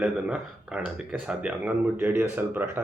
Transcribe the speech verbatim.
ಅದನ್ನು ಕಾಣೋದಕ್ಕೆ ಸಾಧ್ಯ. ಹಂಗನ್ಬಿಟ್ಟು J D S ಅಲ್ಲಿ ಭ್ರಷ್ಟ